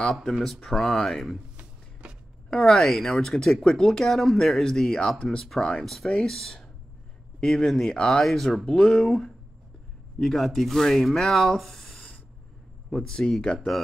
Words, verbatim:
Optimus Prime. Alright, now we're just going to take a quick look at him. There is the Optimus Prime's face. Even the eyes are blue. You got the gray mouth. Let's see, you got the